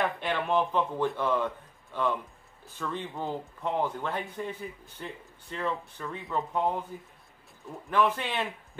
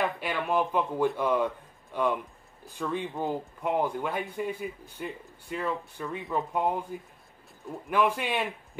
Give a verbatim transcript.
and a motherfucker with uh um cerebral palsy. What how you say it? Cerebral cerebral palsy. Know what I'm saying?